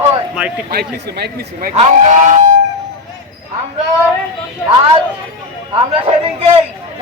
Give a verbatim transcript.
আমরা আমরা সেদিনকেই